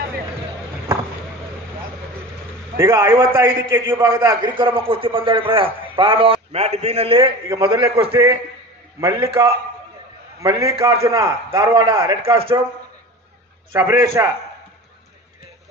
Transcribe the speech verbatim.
ಈಗ ಐವತ್ತೈದು ಕೆಜಿ ವಿಭಾಗದ ಗಿರಿಕರ್ಮ ಕುಸ್ತಿ ಪಂದ್ಯಾವಳಿ ಪ್ರಾರಂಭ. ಮ್ಯಾಟ್ ಬಿ ನಲ್ಲಿ ಈಗ ಮೊದಲನೇ ಕುಸ್ತಿ ಮಲ್ಲಿಕಾ ಮಲ್ಲಿಕಾರ್ಜುನ ಧಾರವಾಡ ರೆಡ್ ಕಾಸ್ಟ್ಯೂಮ್ ಶಬರೇಶ